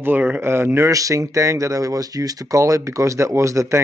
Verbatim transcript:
uh, nursing tank that I was used to call it, because that was the tank